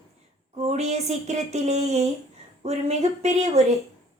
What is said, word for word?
கூடிய சீக்கிரத்திலேயே ஒரு மிகப்பெரிய ஒரு